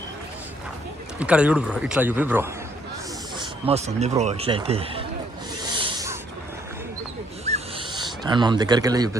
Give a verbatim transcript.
ఇక్కడ చూడు బ్రో, ఇట్లా చూపి బ్రో, మస్తు ఉంది బ్రో ఇట్లా అయితే. అండ్ మనం దగ్గరికి వెళ్ళి చూపి